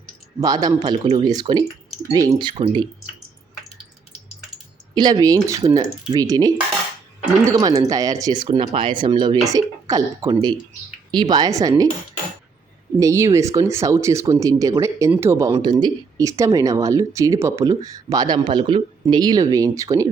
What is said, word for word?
బాదం పలుకులు వేసుకొని వేయించుకోండి. ఇలా వేయించుకున్న వీటిని ముందుగా మనం తయారు చేసుకున్న పాయసంలో వేసి కలుపుకోండి. ఈ పాయసాన్ని నెయ్యి వేసుకొని సర్వ్ చేసుకొని తింటే కూడా ఎంతో బాగుంటుంది. ఇష్టమైన వాళ్ళు జీడిపప్పులు బాదం పలుకులు నెయ్యిలో వేయించుకొని